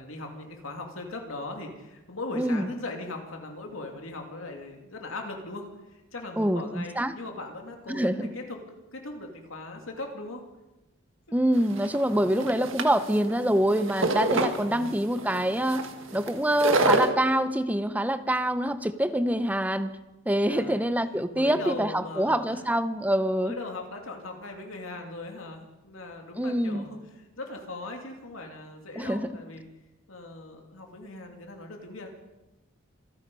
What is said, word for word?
Đi học những cái khóa học sơ cấp đó thì mỗi buổi sáng Ừm. thức dậy đi học hoặc là mỗi buổi mà đi học nó lại rất là áp lực, đúng không? Chắc là Ừ, muốn bỏ chính ngay, xác. nhưng mà bạn vẫn đã cố gắng để kết thúc kết thúc được cái khóa sơ cấp, đúng không? Ừm, nói chung là bởi vì lúc đấy là cũng bỏ tiền ra rồi, mà đã thế lại còn đăng ký một cái, a, nó cũng, ơ, khá là cao, chi phí nó khá là cao, nó học trực tiếp với người Hàn. Thế thế nên là, kiểu, Mới tiếc thì phải đầu học cố học mà cho xong. Ừ. mới đầu học đã chọn học ngay với người Hàn rồi ấy hả? Nà đúng là, kiểu, Ừm. rất là khó ấy chứ không phải là dễ đâu. Tại vì, ờ, học với người Hàn người ta nói được tiếng Việt.